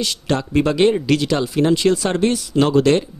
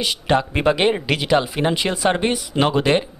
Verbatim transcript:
ডাক বিভাগের digital financial service, নগদের